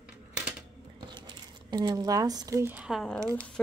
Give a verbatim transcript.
And then last we have